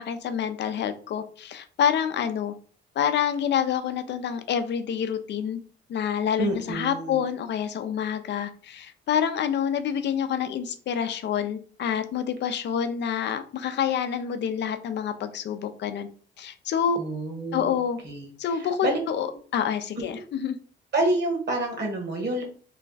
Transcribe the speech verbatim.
Akin sa mental health ko, parang ano, parang ginagawa ko na 'to ng everyday routine na lalo na sa Mm. hapon o kaya sa umaga. Parang ano, nabibigyan niya ako ng inspirasyon at motibasyon na makakayanan mo din lahat ng mga pagsubok, gano'n. So Oh, oo. okey. So bukod Bale doo oo, sige. mm. Bale yung parang ano mo, yung